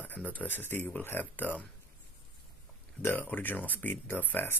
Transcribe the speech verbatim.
another S S D, you will have the the original speed, the fast